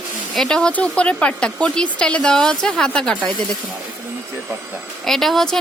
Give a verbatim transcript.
এটা হচ্ছে উপরের পাটটা কোটি স্টাইলে দেওয়া আছে হাতা কাটা, এই যে দেখুন এটা হচ্ছে